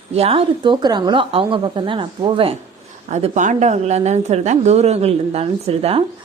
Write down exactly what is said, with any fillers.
யார் தோக்குறாங்களோ அவங்க பக்கம்தான் நான் போவேன். அது பாண்டவங்களாக இருந்தாலும் சரிதான், கௌரவங்கள் இருந்தாலும் சரிதான்.